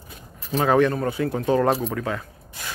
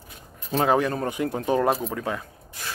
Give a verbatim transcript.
Una cabilla número cinco en todo lo largo por ahí para allá.